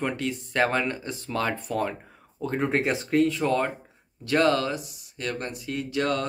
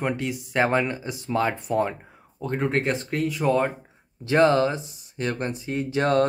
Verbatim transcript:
twenty-seven smartphone. Okay, to take a screenshot, just here you can see just